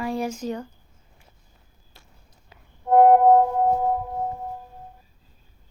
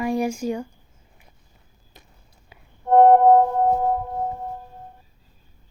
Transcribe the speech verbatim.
yazıyor.